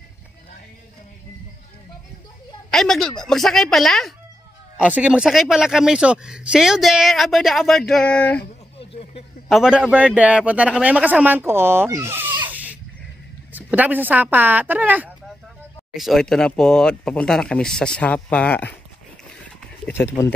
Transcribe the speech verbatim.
Ay, mag, magsakay pala? O, oh, sige, magsakay pala kami. So, see you there. Over there, over there. Over there, over there. Punta na kami. Ay, makasamaan ko, oh. Punta kami sa Sapa. Tara na. Guys, oh, ito na po. Papunta na kami sa Sapa. Ito, ito punta.